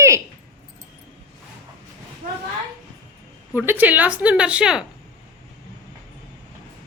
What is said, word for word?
Food చెల్లి వస్తుందండి హర్ష.